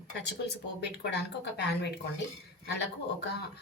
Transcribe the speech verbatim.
పచ్చిపులుసు పోపు పెట్టుకోవడానికి ఒక ప్యాన్ పెట్టుకోండి. అందులోకి ఒక